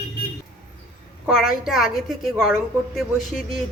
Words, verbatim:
কড়াইটা আগে থেকে গরম করতে বসিয়ে দিয়ে